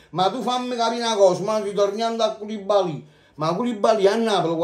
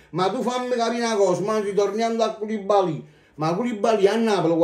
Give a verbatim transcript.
Ma tu fammi capire una cosa, ma ritorniamo a Koulibaly. Ma Koulibaly a Napoli